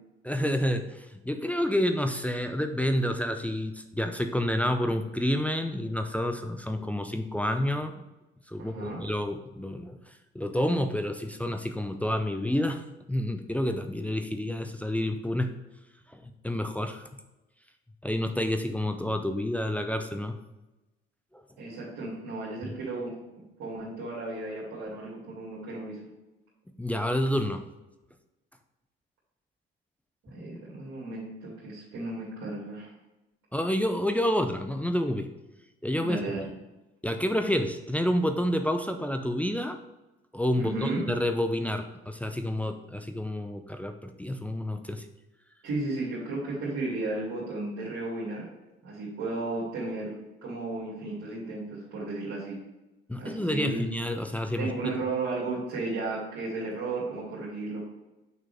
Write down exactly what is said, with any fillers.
Yo creo que, no sé, depende, o sea, si ya soy condenado por un crimen y no sé, son, son como cinco años, supongo que lo, lo, lo tomo, pero si son así como toda mi vida, creo que también elegiría eso, salir impune, es mejor. Ahí no estáis así como toda tu vida en la cárcel, ¿no? Exacto, no, no vaya a ser que lo pongan toda la vida y a pagar algo por uno que no hizo. Ya, ahora es tu turno. Eh, dame un momento que es que no me carga. O yo, o yo hago otra, no, no te preocupes. Ya, yo voy a Dale, hacer. dale. Ya, ¿qué prefieres? ¿Tener un botón de pausa para tu vida o un botón Ujú. de rebobinar? O sea, así como, así como cargar partidas o una cuestión así. Sí, sí, sí, yo creo que preferiría el botón de rebobinar. Así puedo tener como infinitos intentos, por decirlo así. No, eso Así sería si genial. O sea, si tengo un imagínate. error o algo, sé ya qué es el error, cómo corregirlo.